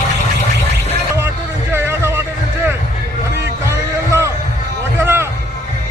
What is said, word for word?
వాటి నుంచి ఏడో వాటి నుంచి మరి ఈ కాలనీలో వదిన